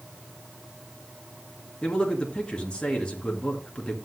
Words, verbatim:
They will look at the pictures and say it is a good book, but they